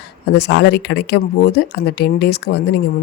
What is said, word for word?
அந்த சேலரி கிடைக்கும் போது அந்த டென் டேஸ்க்கு வந்து நீங்கள்